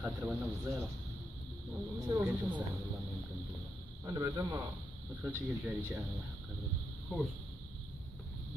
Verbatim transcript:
أتربنا بالزيرة. ممكن شو سهل والله ممكن والله. أنا بعد ما ما دخلت شيء الجاري شيء أنا وحق هذا. خوش.